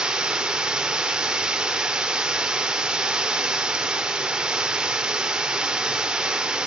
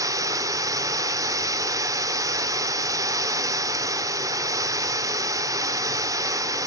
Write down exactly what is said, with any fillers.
(no speech)